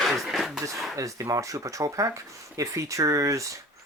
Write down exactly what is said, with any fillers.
is this is the Mod True Patrol Pack. It features